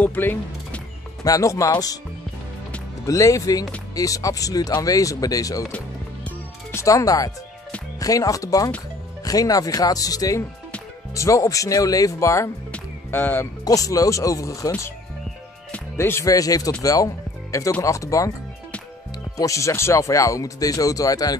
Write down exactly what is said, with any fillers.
koppeling. Maar ja, nogmaals, de beleving is absoluut aanwezig bij deze auto. Standaard, geen achterbank, geen navigatiesysteem. Het is wel optioneel leverbaar, uh, kosteloos overigens. Deze versie heeft dat wel, heeft ook een achterbank. Porsche zegt zelf van ja, we moeten deze auto uiteindelijk